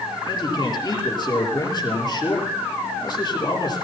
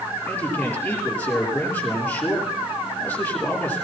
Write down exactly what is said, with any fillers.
And you can't eat what Sarah brings you, I'm sure. I said, she'd almost